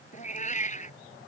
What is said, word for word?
(no speech)